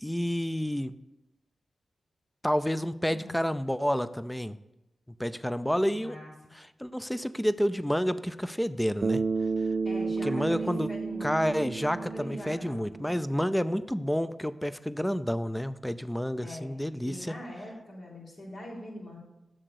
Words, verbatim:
E talvez um pé de carambola também. Um pé de carambola e um... Massa. Eu não sei se eu queria ter o de manga, porque fica fedendo, né? É, Porque jaca manga também quando fede muito, cai, jaca jaca também fede peidada. muito. Mas manga é muito bom, porque o pé fica grandão, né? Um pé de manga, assim, É. E delícia. na época, meu amigo, você dá e vende manga.